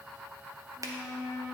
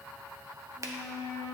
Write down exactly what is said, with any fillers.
(no speech)